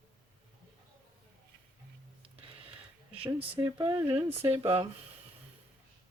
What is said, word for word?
Je ne sais pas, je ne sais pas.